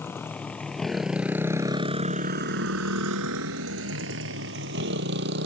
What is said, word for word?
(no speech)